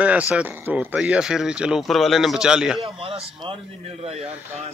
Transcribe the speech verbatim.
ऐसा तो होता ही है, फिर भी चलो ऊपर वाले ने बचा लिया। हमारा सामान नहीं मिल रहा यार।